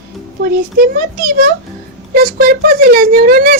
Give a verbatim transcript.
Por este motivo, los cuerpos de las neuronas